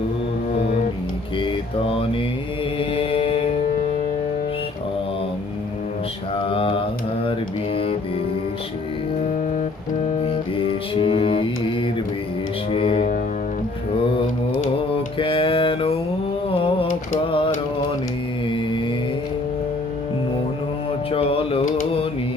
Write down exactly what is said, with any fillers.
নিকেতনে সংসার বিদেশে বিদেশীর বেশে ভ্রম কেন কারণে মন চলনি